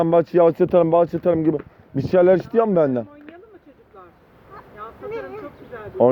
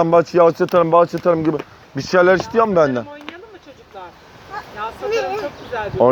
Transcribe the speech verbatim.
bahçe yağ satarım, bahçe satarım gibi bir şeyler istiyor mu benden? Oynayalım mı çocuklar? Yağ satarım çok güzel bir